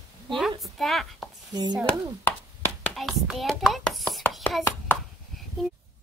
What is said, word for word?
What's that? There you so go. I stabbed it because